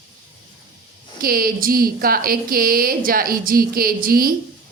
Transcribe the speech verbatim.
के जी का ए के जा ई जी के जी